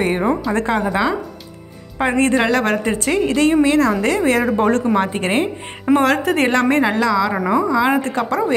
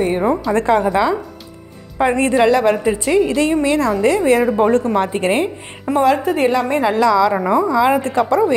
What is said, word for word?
போயிடும். அதுக்காக தான் பாருங்கள், இது நல்லா வறுத்துருச்சு. இதையுமே நான் வந்து வேறொரு பவுலுக்கு மாற்றிக்கிறேன். நம்ம வறுத்தது எல்லாமே நல்லா ஆறணும். ஆறதுக்கப்புறம்